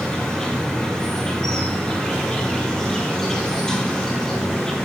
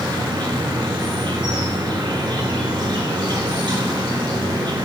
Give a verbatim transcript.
(no speech)